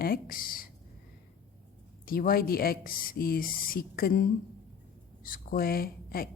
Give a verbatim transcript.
x. Dy dx is secant square x.